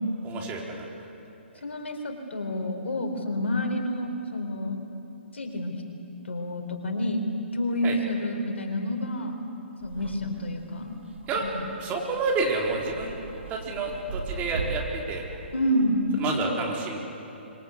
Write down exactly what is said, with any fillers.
面白いかな。そのメソッドをその周りのその地域の人とかに共有するみたいなのが、はい、そのミッションというか。いや、そこまでではもう自分たちの土地で や, やってて、うん、まずは楽しむ